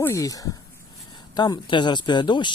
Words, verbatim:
І там теж зараз піде дощ.